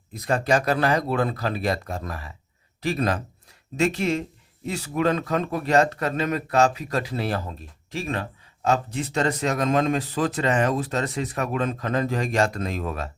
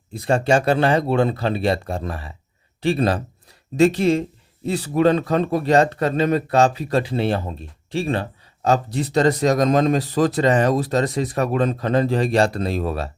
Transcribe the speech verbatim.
इसका क्या करना है, गुणनखंड ज्ञात करना है, ठीक ना। देखिए इस गुणनखंड को ज्ञात करने में काफ़ी कठिनाइयाँ होंगी, ठीक ना। आप जिस तरह से अगर मन में सोच रहे हैं उस तरह से इसका गुणनखंड जो है ज्ञात नहीं होगा,